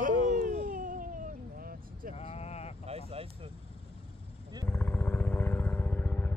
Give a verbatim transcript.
아 진짜. 아 나이스 나이스.